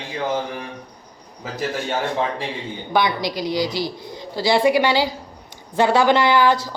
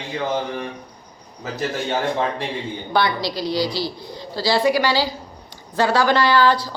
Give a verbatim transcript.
और बच्चे तैयार हैं बांटने के लिए बांटने के लिए जी। तो जैसे कि मैंने जर्दा बनाया आज